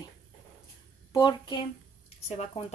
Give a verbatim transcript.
porque se va a contar